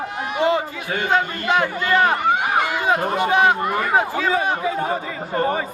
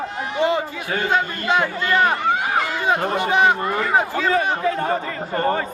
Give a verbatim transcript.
어, 뒤에 수상입니다, 이제야. 수지가 들어가. 뒤에 나와, 뒤에 나와 있어.